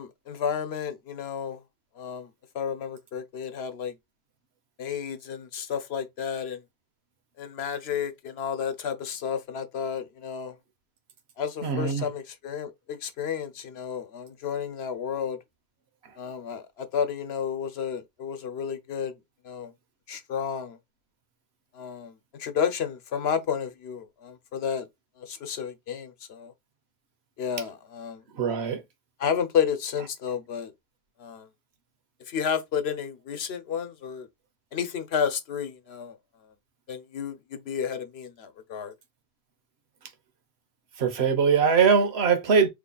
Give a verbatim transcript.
environment. You know, um, if I remember correctly, it had like maids and stuff like that, and and magic and all that type of stuff. And I thought, you know, as a first time Mm, experience, experience, you know, um, joining that world, um, I, I thought, you know, it was a it was a really good, you know, strong um introduction from my point of view, um, for that uh, specific game. So yeah, um, right. I haven't played it since though, but um, if you have played any recent ones or anything past three, you know, um, then you you'd be ahead of me in that regard. For Fable, yeah, I I played